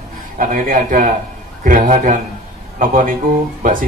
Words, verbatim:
karena ini ada Graha dan nopo niku Mbak